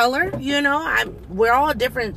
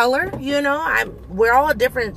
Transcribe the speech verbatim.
color, you know, I'm, we're all different